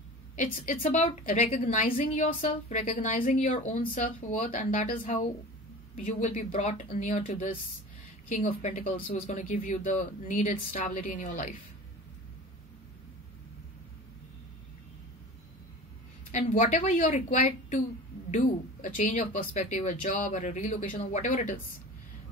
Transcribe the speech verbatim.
It's, it's about recognizing yourself, recognizing your own self-worth, and that is how you will be brought near to this King of Pentacles, who is going to give you the needed stability in your life. And whatever you're required to do, a change of perspective, a job, or a relocation, or whatever it is,